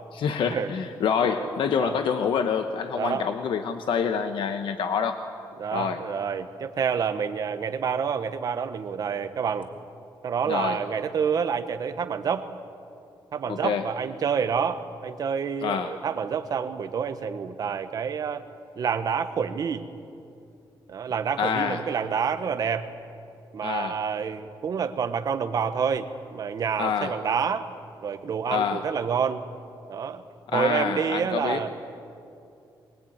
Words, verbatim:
Rồi, nói chung là có chỗ ngủ là được, anh không quan Đó. trọng cái việc homestay hay là nhà nhà trọ đâu. Rồi. Đó rồi tiếp theo là mình à, ngày thứ ba đó ngày thứ ba đó là mình ngủ tại Cao Bằng. Sau đó Rồi. là ngày thứ tư á, là anh chạy tới thác Bản Dốc. Thác Bản Ok. Dốc và anh chơi ở đó, anh chơi À. thác Bản Dốc xong buổi tối anh sẽ ngủ tại cái à, làng đá Khuổi Mi. Đó, làng đá Khuổi Mi là một À. cái làng đá rất là đẹp mà À. cũng là toàn bà con đồng bào thôi, mà nhà xây bằng À. đá, rồi đồ ăn cũng À. rất là ngon. Đó hồi em À. đi Anh á có biết. là